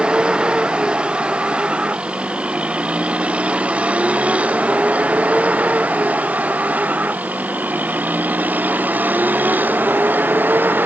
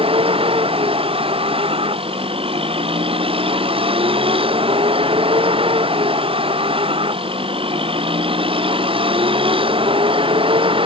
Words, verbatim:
(no speech)